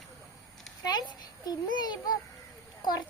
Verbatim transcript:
friends തിന്നു കഴിയുമ്പോൾ കുറച്ച്